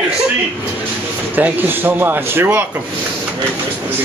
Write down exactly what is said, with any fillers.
Thank you so much. You're welcome.